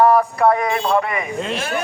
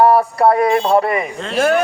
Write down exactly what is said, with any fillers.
কায়েম হবে।